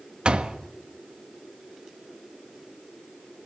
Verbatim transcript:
(no speech)